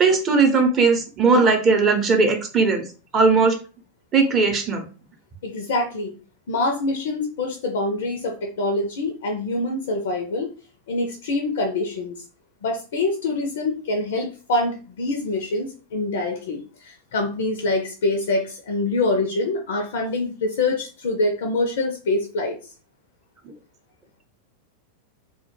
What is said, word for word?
Space tourism feels more like a luxury experience, almost recreational. Exactly. Mars missions push the boundaries of technology and human survival in extreme conditions. But space tourism can help fund these missions indirectly. Companies like SpaceX and Blue Origin are funding research through their commercial space flights.